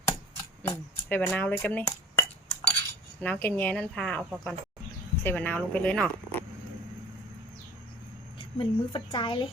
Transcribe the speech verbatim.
อืมใส่มะนาวเลยกับนี่น้ำแกงแย่นั่นพาเอาพอก่อนใส่มะนาวลงไปเลยเนาะเหมือนมือฝัดใจเลย